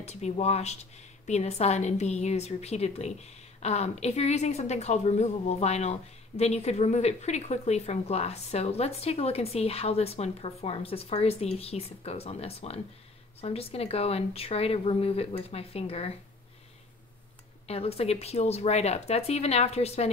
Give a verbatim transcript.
to be washed, be in the sun, and be used repeatedly. Um, if you're using something called removable vinyl, then you could remove it pretty quickly from glass. So let's take a look and see how this one performs as far as the adhesive goes on this one. So I'm just going to go and try to remove it with my finger. And it looks like it peels right up. That's even after spending